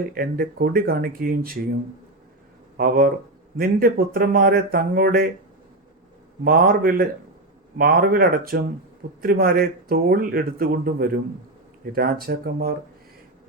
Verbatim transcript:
എൻ്റെ കൊടി കാണിക്കുകയും ചെയ്യും. അവർ നിന്റെ പുത്രന്മാരെ തങ്ങളുടെ മാർവിൽ മാർവിലടച്ചും പുത്രിമാരെ തോളിൽ എടുത്തുകൊണ്ടും വരും. രാജാക്കന്മാർ